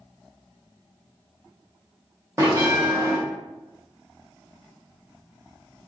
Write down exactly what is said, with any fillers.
(no speech)